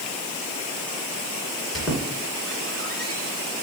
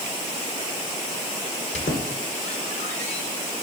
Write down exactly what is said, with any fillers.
(no speech)